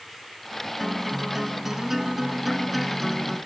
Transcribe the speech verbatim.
(no speech)